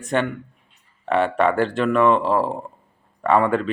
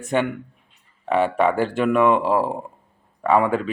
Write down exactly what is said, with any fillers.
আহ, তাদের জন্য ও, আমাদের